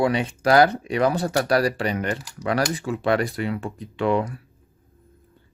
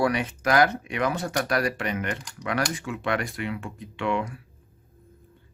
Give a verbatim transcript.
conectar, eh, vamos a tratar de prender. Van a disculpar, estoy un poquito